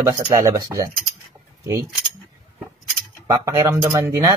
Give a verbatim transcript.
lalabas at lalabas dyan. Okay? Papakiramdaman din natin